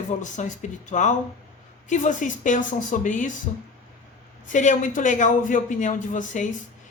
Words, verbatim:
evolução espiritual? O que vocês pensam sobre isso? Seria muito legal ouvir a opinião de vocês.